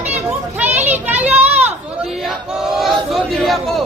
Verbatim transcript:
ગુમ થયેલી ગાયો શોધી આપો, શોધી આપો.